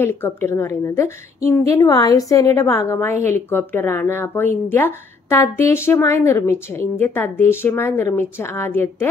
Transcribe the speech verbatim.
Helicopter എന്ന് പറയുന്നത് Indian വായുസേനയുടെ ഭാഗമായ ഹെലികോപ്റ്റർ ആണ്. അപ്പോൾ ഇന്ത്യ തദ്ദേശീയമായി നിർമ്മിച്ച ഇന്ത്യ തദ്ദേശീയമായി നിർമ്മിച്ച ആദ്യത്തെ